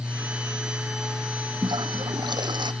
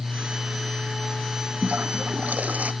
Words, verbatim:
(no speech)